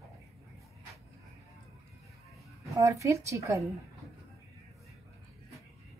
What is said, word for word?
और फिर चिकन।